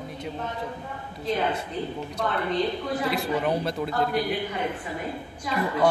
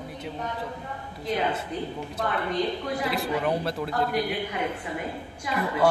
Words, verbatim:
नीचे वो दूसरा वो भी चल रही है। सो रहा हूँ मैं थोड़ी देर के लिए। क्यों